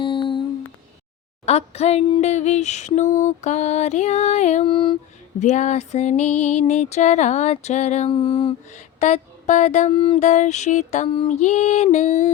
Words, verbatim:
अखंड विष्णु कार्यायं व्यासनेन चराचरं तत्पदं दर्शितं येन